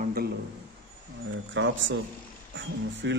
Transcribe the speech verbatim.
పంటలు crops field